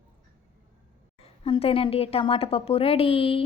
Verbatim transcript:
అంతేనండి, టమాటా పప్పు రెడీ.